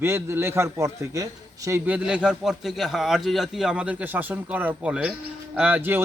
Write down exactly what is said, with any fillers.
বেদ লেখার পর থেকে সেই বেদ লেখার পর থেকে আর্য জাতি আমাদেরকে শাসন করার ফলে যে